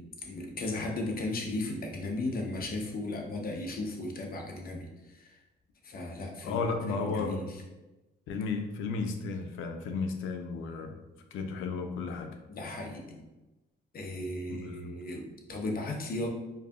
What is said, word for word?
كذا حد ما كانش ليه في الأجنبي لما شافه لا بدأ يشوف ويتابع أجنبي. فلا اه فيلم لا ما فيلم هو جميل. فيلم فيلم يستاهل فعلا، فيلم يستاهل وفكرته حلوة وكل حاجة. ده حقيقي. بال- إيه طب ابعت لي